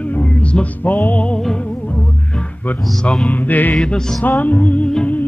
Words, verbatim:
must fall, but someday the sun